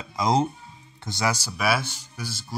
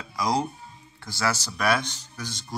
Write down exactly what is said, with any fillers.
oat, because that's the best. This is gluten.